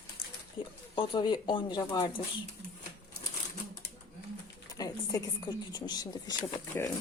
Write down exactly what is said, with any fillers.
O da bir on lira vardır. Evet, sekiz kırk üçmüş. Şimdi fişe bakıyorum.